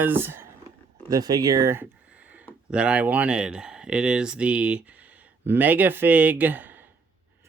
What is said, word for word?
the figure that I wanted. It is the Mega Fig